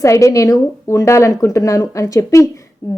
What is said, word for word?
సైడే నేను ఉండాలనుకుంటున్నాను అని చెప్పి